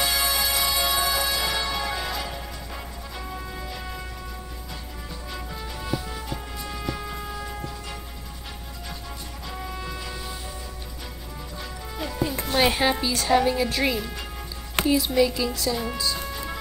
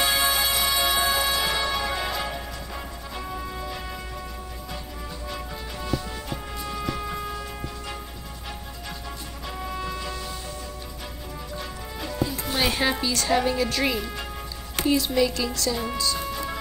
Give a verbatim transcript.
I think my Happy's having a dream. He's making sounds.